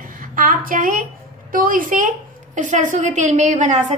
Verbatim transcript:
आप चाहें तो इसे सरसों के तेल में भी बना सकते